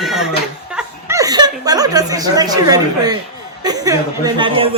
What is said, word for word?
Well, not just she like she ready for it.